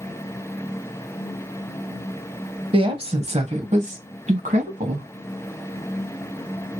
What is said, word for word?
The absence of it was incredible.